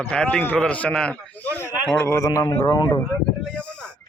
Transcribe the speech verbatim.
batting ಪ್ರದರ್ಶನ ನೋಡ್ಬೋದು ನಮ್ಮ ಗ್ರೌಂಡ್